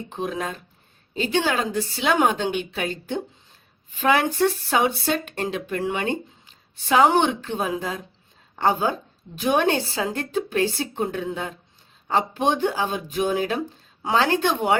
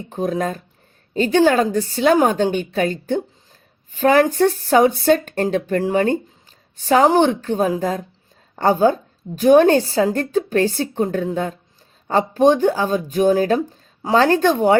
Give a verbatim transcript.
கூறினார். இது நடந்து சில மாதங்கள் கழித்து பிரான்சிஸ் சவுத்செட் என்ற பெண்மணி சாமூருக்கு வந்தார். அவர் ஜோனை சந்தித்து பேசிக் கொண்டிருந்தார். அப்போது அவர் ஜோனிடம் மனித வாழ்